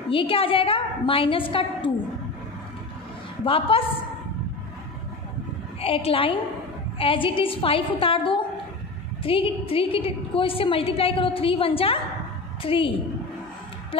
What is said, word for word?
ये क्या आ जाएगा माइनस का टू। वापस एक line as it is five उतार दो, थ्री थ्री की को इससे मल्टीप्लाई करो, थ्री वन जा थ्री